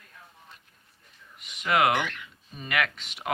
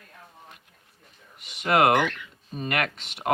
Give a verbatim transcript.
So, next